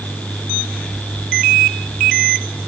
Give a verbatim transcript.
(no speech)